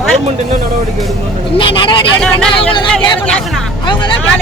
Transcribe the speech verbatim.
Government என்ன நடவடிக்கை எடுக்கணும்? என்ன நடவடிக்கை எடுக்கணும்? அவங்க தான் கேட்கணும். அவங்க தான்